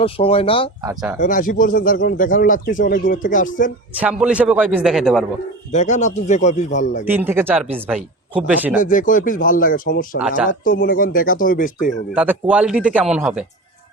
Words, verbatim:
সময় না। আচ্ছা, এখন আশি পার্সেন্ট যার কারণে দেখানো লাগতেছে, অনেক দূর থেকে আসছেন। স্যাম্পল হিসেবে কয় পিস দেখাইতে পারবো? দেখান আপনি যে কয় পিস ভালো লাগে। তিন থেকে চার পিস ভাই, খুব বেশি না। যে কয় পিস ভালো লাগে সমস্যা না, আমার তো মনে করেন দেখাতে হবে, বেচতেই হবে। তাতে কোয়ালিটিতে কেমন হবে?